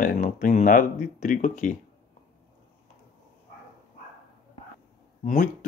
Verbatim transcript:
É, não tem nada de trigo aqui. Muito